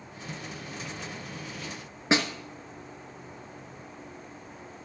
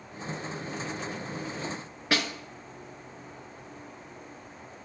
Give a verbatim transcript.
(no speech)